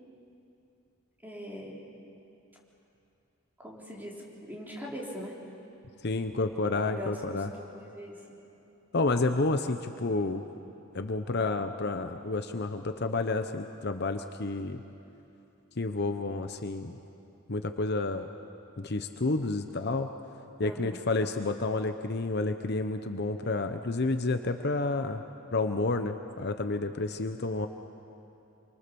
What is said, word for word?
é, como se diz, vim de cabeça, né? Sim, incorporar, Pegar as coisas que incorporar. eu viver, assim. Oh, mas é bom assim, tipo, é bom pra, pra, eu gosto de chimarrão pra trabalhar, assim, trabalhos que, que envolvam, assim, muita coisa de estudos e tal. E aí, que nem eu te Aham. falei, se tu botar um alecrim, o alecrim é muito bom pra, inclusive dizer até pra, pra humor, né? O cara tá meio depressivo, então